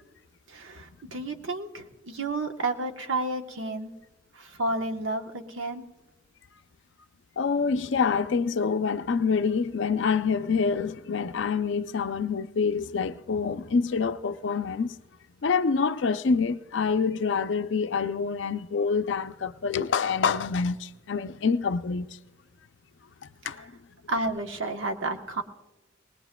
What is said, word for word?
Do you think you'll ever try again, fall in love again? Oh, yeah, I think so. When I'm ready, when I have healed, when I meet someone who feels like home instead of performance, when I'm not rushing it, I would rather be alone and whole than coupled and incomplete. I mean, incomplete. I wish I had that